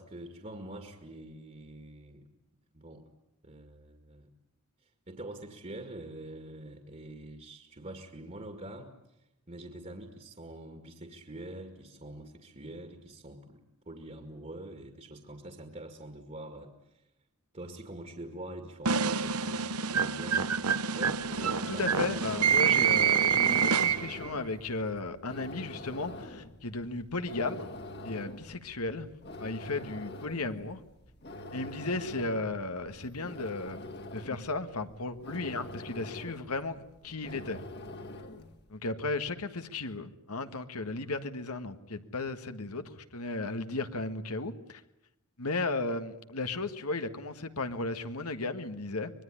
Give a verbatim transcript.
que tu vois, moi, je suis, bon, euh, hétérosexuel euh, et je- tu vois, je suis monogame, mais j'ai des amis qui sont bisexuels, qui sont homosexuels, et qui sont polyamoureux et des choses comme ça. C'est intéressant de voir, euh, toi aussi, comment tu les vois, les différences que tu bien. Ouais. Tout à fait. Bah, moi, j'ai euh, j'ai eu une discussion avec euh, un ami justement qui est devenu polygame et euh, bisexuel. Enfin, il fait du polyamour. Et il me disait c'est euh, c'est bien de, de faire ça, enfin pour lui, hein, parce qu'il a su vraiment qui il était. Donc après, chacun fait ce qu'il veut, hein, tant que la liberté des uns n'empiète pas celle des autres. Je tenais à le dire quand même au cas où. Mais euh, la chose, tu vois, il a commencé par une relation monogame, il me disait.